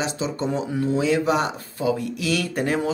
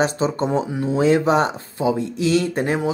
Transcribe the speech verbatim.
como Nueva Phoebe. Y tenemos